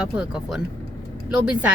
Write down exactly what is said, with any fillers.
อำเภอก่อฝนโรบินสัน